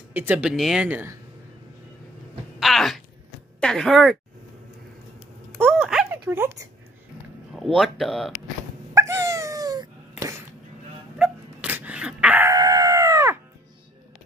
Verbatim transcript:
It's a banana. Ah! That hurt! Oh, I can do that. What the?